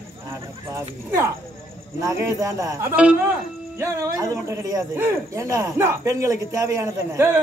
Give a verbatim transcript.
நகை தாண்டா அது மட்டும் கிடையாது. ஏண்டா பெண்களுக்கு தேவையானது என்ன?